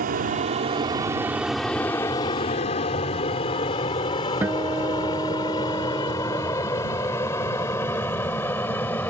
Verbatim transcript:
(no speech)